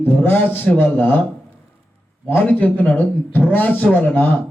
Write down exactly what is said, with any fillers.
దురాశ వల్ల వాళ్ళు చెప్తున్నాడు, దురాశ వలన